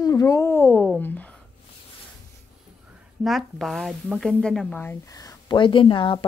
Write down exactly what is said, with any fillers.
room. Not bad. Maganda naman. Pwede na.